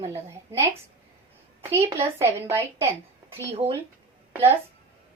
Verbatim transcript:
लगा है। Next three plus seven by ten, three whole plus